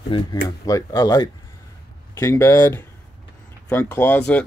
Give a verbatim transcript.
Yeah, like I like king bed, front closet.